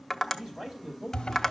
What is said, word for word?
He's writing your book.